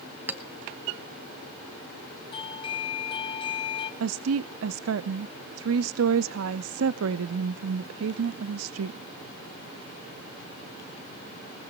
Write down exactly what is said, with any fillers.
A steep escarpment, three stories high, separated him from the pavement of the street.